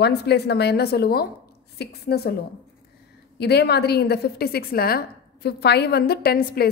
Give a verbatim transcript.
Once place நம்ம என்ன சொல்லுவோம் சிக்ஸ்னு சொல்லுவோம். இதே மாதிரி இந்த ஃபிஃப்டி சிக்ஸில் ஃபைவ் வந்து டென்ஸ் பிளேஸ்